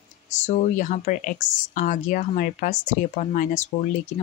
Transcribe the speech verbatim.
सो so, यहाँ पर x आ गया हमारे पास थ्री अपॉन माइनस फोर, लेकिन